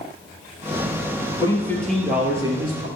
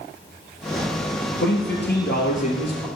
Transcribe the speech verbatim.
putting fifteen dollars in his pocket.